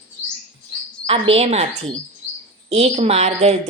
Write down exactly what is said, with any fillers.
આ બેમાંથી એક માર્ગ